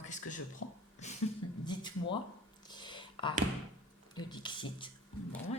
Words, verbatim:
Qu'est-ce que je prends? Dites-moi. Ah, le Dixit. Bon,